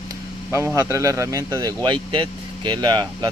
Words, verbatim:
Vamos a traer la herramienta de Whitehead, que es la, la